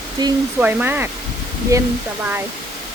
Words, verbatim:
จริงสวยมากเย็นสบาย